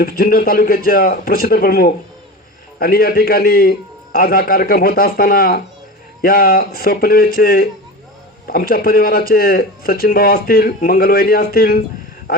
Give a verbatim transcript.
जुन्नर तालुक्याच्या प्रसिद्ध प्रमुख आणि या ठिकाणी आज हा कार्यक्रम होत असताना या स्वप्नवेचे आमच्या परिवाराचे सचिन भाऊ असतील, मंगलवाहिनी असतील,